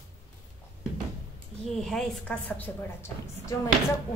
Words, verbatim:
ये है इसका सबसे बड़ा चांस जो मेरे साथ